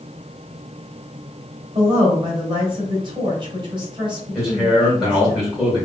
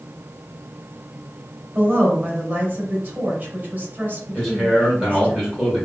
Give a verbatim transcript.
Below, by the lights of the torch which was thrust between his hair and all his clothing